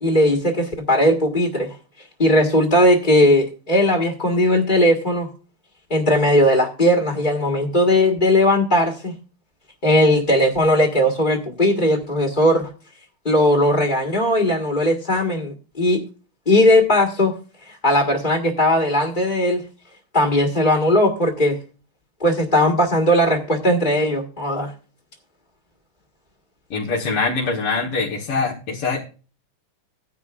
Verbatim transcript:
y le dice que se pare del pupitre. Y resulta de que él había escondido el teléfono entre medio de las piernas y al momento de, de levantarse, el teléfono le quedó sobre el pupitre y el profesor lo, lo regañó y le anuló el examen. Y, y de paso, a la persona que estaba delante de él también se lo anuló porque pues estaban pasando la respuesta entre ellos. Joder. Impresionante, impresionante. Esa, esa